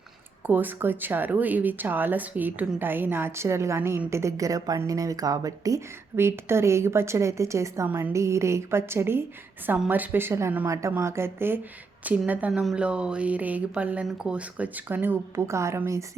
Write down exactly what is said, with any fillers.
కోసుకొచ్చారు. ఇవి చాలా స్వీట్ ఉంటాయి, న్యాచురల్గానే ఇంటి దగ్గర పండినవి కాబట్టి. వీటితో రేగి పచ్చడి అయితే చేస్తామండి. ఈ రేగి పచ్చడి సమ్మర్ స్పెషల్ అన్నమాట. మాకైతే చిన్నతనంలో ఈ రేగి పళ్ళను కోసుకొచ్చుకొని ఉప్పు కారం వేసి